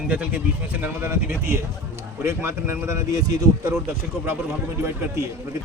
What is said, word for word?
विंध्याचल के बीच में से नर्मदा नदी बहती है और एकमात्र नर्मदा नदी ऐसी है जो उत्तर और दक्षिण को बराबर भागों में डिवाइड करती है।